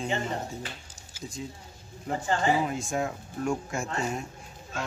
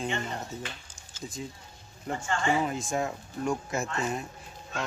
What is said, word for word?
मार दिया। ये चीज़ मतलब क्यों ऐसा लोग कहते हैं।